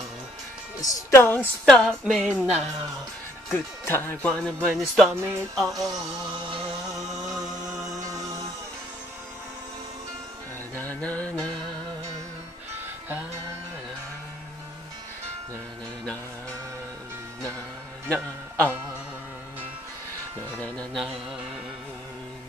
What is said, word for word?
Don't stop me now. Good time wanna when you stop me all. Na na na. Na na na na na. Na na na na.